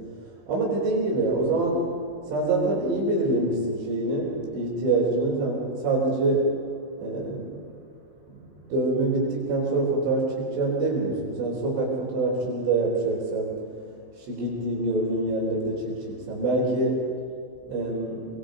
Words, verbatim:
Ama dediğim gibi o zaman sen zaten iyi belirlemişsin şeyini, ihtiyacını. Sen sadece e, dövme bittikten sonra fotoğraf çekeceğim demiyorsun. Sen sokak fotoğrafçılığı da yapacaksan, işte gittiğin gördüğün yerlerde çekeceksen, belki e,